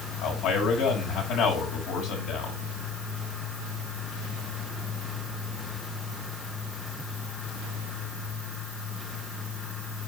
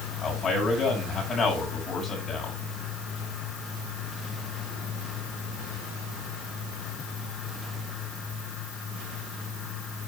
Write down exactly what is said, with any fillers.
I'll fire a gun half an hour before sundown.